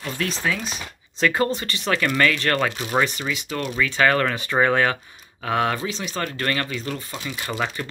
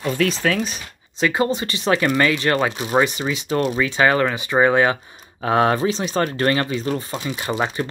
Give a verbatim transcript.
of these things. So Coles, which is like a major like grocery store retailer in Australia, uh, recently started doing up these little fucking collectibles.